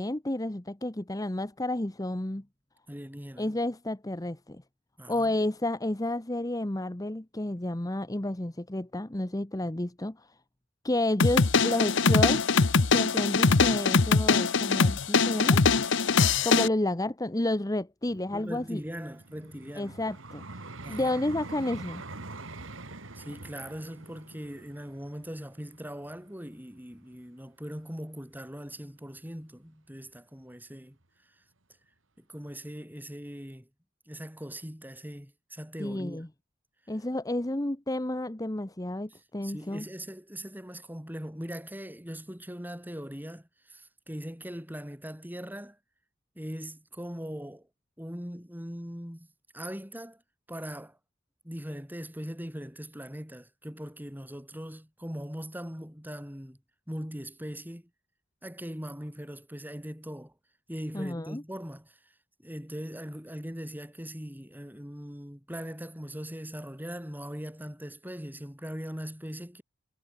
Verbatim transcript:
y resulta que quitan las máscaras y son esos extraterrestres. Ajá. O esa, esa serie de Marvel que se llama Invasión Secreta, no sé si te la has visto, que ellos, los Skrulls, que son como, como los lagartos, los reptiles, los algo reptilianos, así. Reptilianos. Exacto. Ajá. ¿De dónde sacan eso? Sí, claro, eso es porque en algún momento se ha filtrado algo y, y, y no pudieron como ocultarlo al cien por ciento. Entonces está como ese, como ese, ese, esa cosita, ese, esa teoría. Sí. Eso, eso es un tema demasiado extenso. Sí, ese, ese, ese tema es complejo. Mira que yo escuché una teoría que dicen que el planeta Tierra es como un, un hábitat para diferentes especies de diferentes planetas, que porque nosotros, como somos tan, tan multiespecie, aquí hay mamíferos, pues hay de todo y de diferentes Ajá. formas. Entonces algu- alguien decía que si en un planeta como eso se desarrollara, no habría tanta especie, siempre habría una especie que